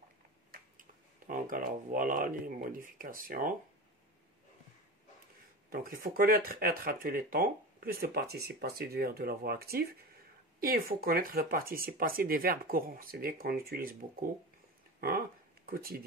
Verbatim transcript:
Donc, alors voilà les modifications. Donc, il faut connaître être à tous les temps, plus le participe passé du verbe de la voix active. Et il faut connaître le participe passé des verbes courants, c'est-à-dire qu'on utilise beaucoup, hein, quotidien.